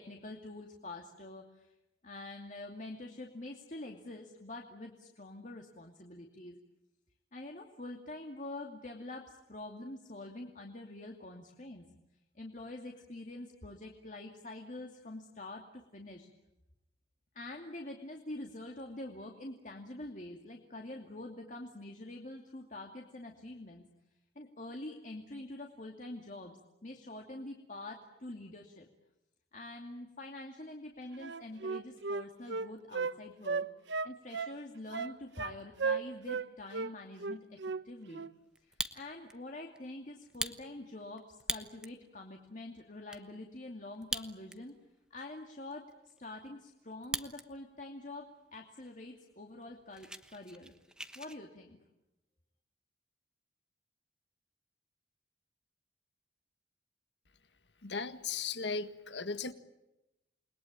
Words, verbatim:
technical tools faster, and uh, mentorship may still exist, but with stronger responsibilities. And you know, full time work develops problem solving under real constraints. Employees experience project life cycles from start to finish, and they witness the result of their work in tangible ways. Like career growth becomes measurable through targets and achievements. An early entry into the full time jobs may shorten the path to leadership. And financial independence encourages personal growth outside work, and freshers learn to prioritize their time management effectively. And what I think is full time jobs cultivate commitment, reliability, and long term vision. And in short, starting strong with a full time job accelerates overall cul- career. What do you think? That's like, uh, that's a